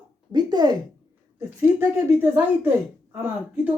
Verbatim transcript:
বিতে সি থেকে বিতে যাইতে আমার কৃত